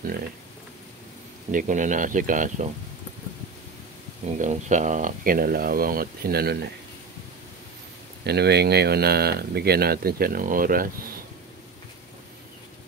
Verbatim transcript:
Eh, hindi ko na naasikaso hanggang sa kinalawang at inano na. Anyway, ngayon na bigyan natin siya ng oras.